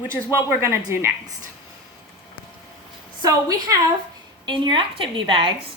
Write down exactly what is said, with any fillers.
which is what we're going to do next. So we have in your activity bags